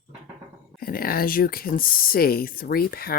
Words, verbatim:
And as you can see, three